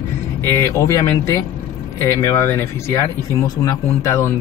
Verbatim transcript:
Eh, obviamente eh, me va a beneficiar. Hicimos una junta donde